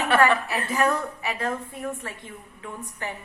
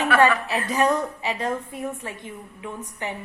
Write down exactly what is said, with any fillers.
that Adele Adele feels like you don't spend